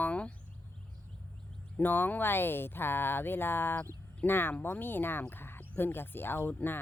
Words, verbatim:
น้องน้องไว้ถ้าเวลาน้ำบ่มีน้ำขาดเพิ่นก็สิเอาน้ำ